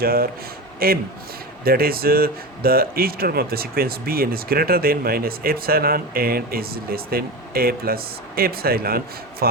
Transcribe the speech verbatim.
m, that is uh, the each term of the sequence bn is greater than minus epsilon and is less than a plus epsilon for